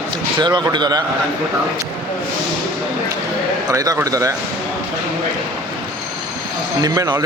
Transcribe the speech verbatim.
ಶೇರ್ವ ಕೊಟ್ಟಿದ್ದಾರೆ, ರೈತ ಕೊಟ್ಟಿದ್ದಾರೆ, ನಿಂಬೆಹಣ್ಣು ಆಲ್ರೆಡಿ